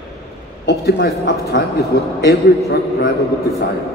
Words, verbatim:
Optimized uptime is what every truck driver would desire.